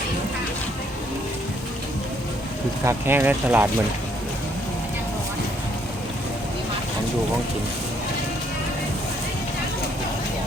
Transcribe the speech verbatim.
คือคักแห้งและตลาดมันของอยู่ของกิน